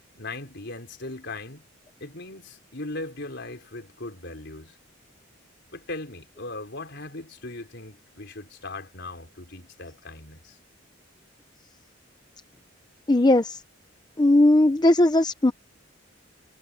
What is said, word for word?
ninety and still kind, it means you lived your life with good values. But tell me, uh, what habits do you think we should start now to teach that kindness? Yes, mm, this is a small